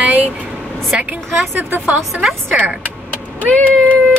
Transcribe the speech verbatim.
my second class of the fall semester. Woo!